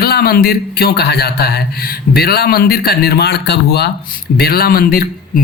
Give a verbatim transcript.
बिरला मंदिर क्यों कहा जाता है? बिरला मंदिर का निर्माण कब हुआ? बिरला मंदिर